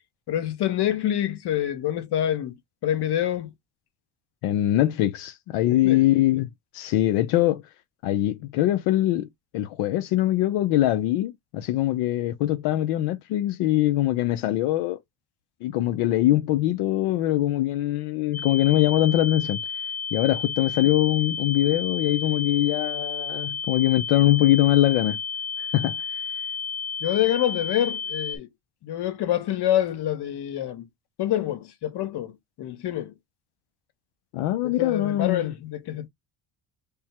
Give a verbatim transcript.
Pero eso está en Netflix, eh, ¿dónde está? En Prime Video. En Netflix. Netflix. Ahí, sí, de hecho, allí, creo que fue el, el jueves, si no me equivoco, que la vi. Así como que justo estaba metido en Netflix y como que me salió y como que leí un poquito, pero como que, n- como que no me llamó tanto la atención. Y ahora justo me salió un, un video y ahí como que ya, como que me entraron un poquito más las ganas. Yo de ganas de ver, eh, yo veo que va a salir la, la de um, Thunderbolts, ya pronto, en el cine. Ah, Esa mira, de, de no. Marvel, de que se